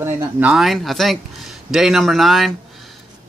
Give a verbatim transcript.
Nine, I think. Day number nine.